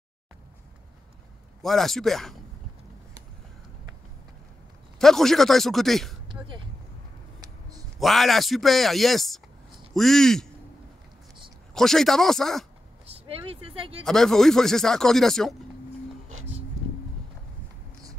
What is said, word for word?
Voilà, super. Fais un crochet quand tu es sur le côté. Ok. Voilà, super, yes. Oui. Crochet, il t'avance, hein? Mais oui, c'est ça qui est... Ah ben oui, c'est ça, coordination.